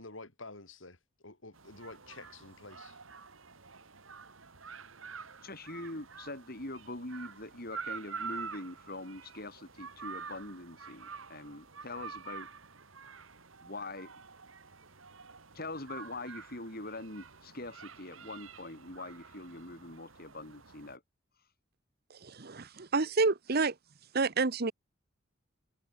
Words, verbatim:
the right balance there, or, or the right checks in place. Trish, you said that you believe that you are kind of moving from scarcity to abundancy. Um, tell us about why. Tell us about why you feel you were in scarcity at one point and why you feel you're moving more to abundancy now. I think, like like Anthony